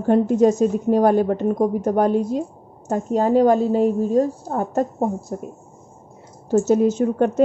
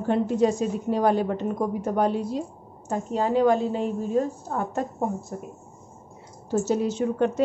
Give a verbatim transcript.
घंटी जैसे दिखने वाले बटन को भी दबा लीजिए ताकि आने वाली नई वीडियोस आप तक पहुंच सके। तो चलिए शुरू करते हैं।